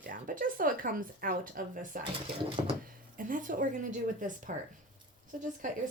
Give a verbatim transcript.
down, but just so it comes out of the side here. And that's what we're going to do with this part. So just cut your